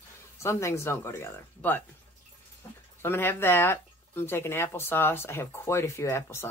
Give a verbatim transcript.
Some things don't go together. But, so I'm going to have that. I'm taking applesauce. I have quite a few applesauce.